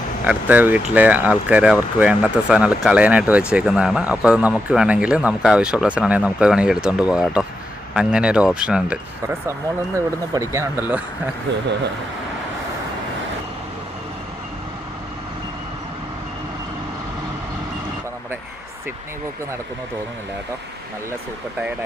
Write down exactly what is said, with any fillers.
അടുത്ത വീട്ടിലെ ആൾക്കാർ അവർക്ക് വേണ്ടാത്ത സാധനങ്ങൾ കളയാനായിട്ട് വെച്ചേക്കുന്നതാണ്. അപ്പോൾ അത് നമുക്ക് വേണമെങ്കിൽ നമുക്ക് ആവശ്യമുള്ള സാധനമാണെങ്കിൽ നമുക്ക് വേണമെങ്കിൽ എടുത്തുകൊണ്ട് പോകാം കേട്ടോ. അങ്ങനെ ഒരു ഓപ്ഷൻ ഉണ്ട്. കുറേ സംഭവങ്ങളൊന്നും ഇവിടുന്ന് പഠിക്കാനുണ്ടല്ലോ. അപ്പോൾ നമ്മുടെ സിഡ്നി പോക്ക് നടക്കുന്നു തോന്നുന്നില്ല കേട്ടോ. നല്ല സൂപ്പർ ടയർഡ്